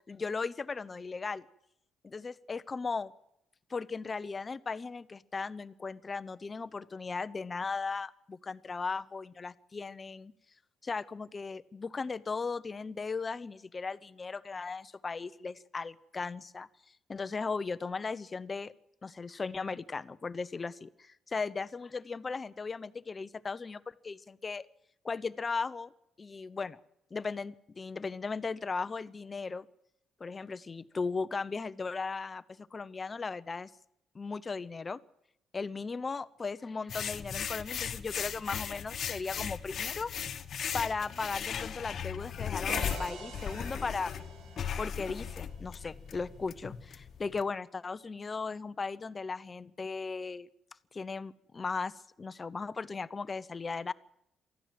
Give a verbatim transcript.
yo lo hice pero no ilegal. Entonces es como, porque en realidad en el país en el que están no encuentran, no tienen oportunidades de nada, buscan trabajo y no las tienen, o sea, como que buscan de todo, tienen deudas y ni siquiera el dinero que ganan en su país les alcanza. Entonces, obvio, toman la decisión de, no sé, el sueño americano, por decirlo así. O sea, desde hace mucho tiempo la gente obviamente quiere irse a Estados Unidos porque dicen que cualquier trabajo y, bueno, independientemente del trabajo, el dinero, por ejemplo, si tú cambias el dólar a pesos colombianos, la verdad es mucho dinero. El mínimo puede ser un montón de dinero en Colombia, entonces yo creo que más o menos sería como primero para pagar de pronto las deudas que dejaron en el país, segundo para, porque dicen, no sé, lo escucho, de que bueno, Estados Unidos es un país donde la gente tiene más, no sé, más oportunidad como que de salir adelante.